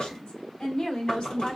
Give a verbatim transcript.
directions and nearly knows them by